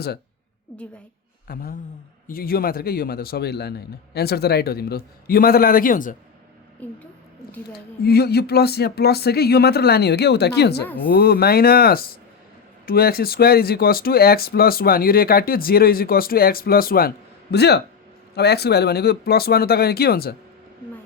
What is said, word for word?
divide आमा यो यो मात्र के यो मात्र सबै लाने हैन आन्सर त राइट हो तिम्रो यो मात्र लादा के हुन्छ इन्टु डिभाइड यो यो प्लस यहाँ प्लस छ के यो मात्र लाने हो के उता के हुन्छ हो minus two x square is equals two x plus वन यो रे काट्यो zero is equals two x plus वन बुझ्यो अब x को भ्यालु भनेको प्लस वन उता गयो के हुन्छ